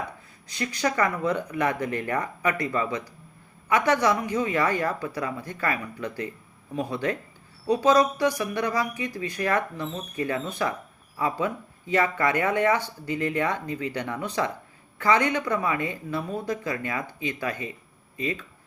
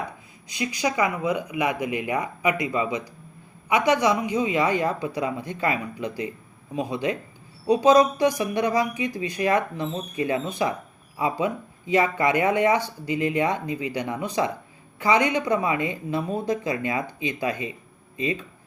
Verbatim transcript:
शिक्षकांवर लादलेल्या अटीबाबत. आता जाणून घेऊया या पत्रामध्ये काय म्हटलं ते. महोदय, उपरोक्त संदर्भांकित विषयात नमूद केल्यानुसार आपण या कार्यालयास दिलेल्या निवेदनानुसार खालील प्रमाणे नमूद करण्यात येत आहे. एक,